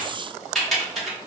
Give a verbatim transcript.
(no speech)